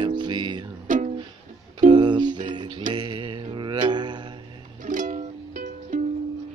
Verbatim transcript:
feel perfectly right.